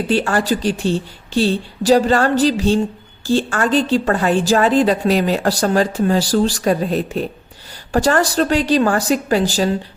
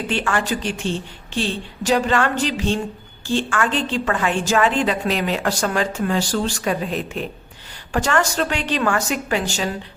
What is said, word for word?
स्थिति आ चुकी थी कि जब राम जी भीम की आगे की पढ़ाई जारी रखने में असमर्थ महसूस कर रहे थे। पचास रुपए की मासिक पेंशन